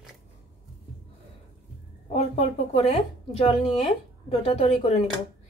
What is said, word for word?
অল্প অল্প করে জল নিয়ে ডোটা তৈরি করে নিব।